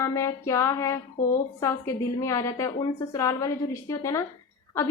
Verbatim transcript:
नाम है, क्या है, खौफ सा उसके दिल में आ जाता है। उन ससुराल वाले जो रिश्ते होते हैं ना, अब